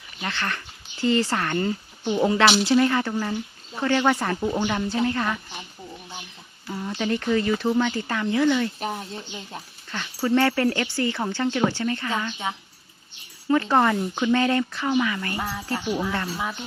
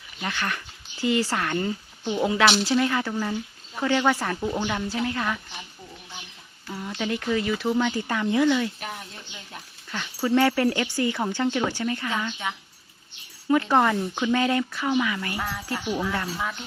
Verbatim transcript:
นะคะที่ศาลปู่องค์ดำใช่ไหมคะตรงนั้นเขาเรียกว่าศาลปู่องค์ดำใช่ไหมคะศาลปู่องค์ดำค่ะอ๋อแต่นี่คือ ยูทูบ มาติดตามเยอะเลยจ้าเยอะเลยจ้ะค่ะคุณแม่เป็น เอฟ ซี ของช่างจรวดใช่ไหมคะจ้ะงวดก่อนคุณแม่ได้เข้ามาไหมที่ปู่องค์ดำ